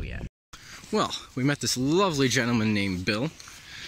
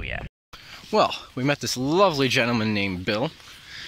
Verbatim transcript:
Yeah. Well, we met this lovely gentleman named Bill.